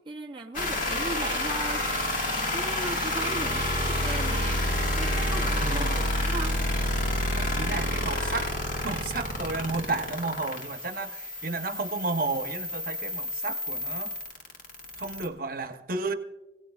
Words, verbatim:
cho nên là mới được như vậy thôi. Chứ tôi thấy những cái này cái màu sắc màu sắc tôi đang mô tả nó mơ hồ, nhưng mà chắc nó ý là nó không có mơ hồ, ý là tôi thấy cái màu sắc của nó không được gọi là tươi